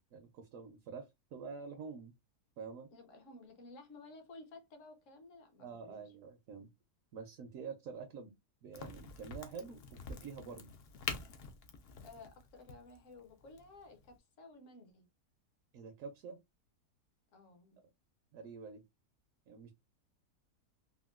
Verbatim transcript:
يعني الكفتة فراخ تبقى لحوم، فاهمة؟ نبقى لحوم، لكن اللحمة بقى اللي فوق الفتة بقى والكلام ده لا ما اه باكلهاش. ايوه فاهم. بس انت ايه اكتر اكلة ب- يعني بتعمليها حلو وبتاكليها برضه؟ آه، اكتر اكله بعملها حلو وباكلها الكبسة والمندي. ايه ده كبسة؟ اه. غريبة دي. يعني مش